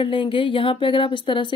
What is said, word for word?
लेंगे। यहाँ पे अगर आप इस तरह से